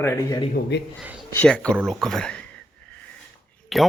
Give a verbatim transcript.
ready ready ਹੋ ਗਏ, check ਕਰੋ ਲੁੱਕ ਫਿਰ, ਕਿਉਂ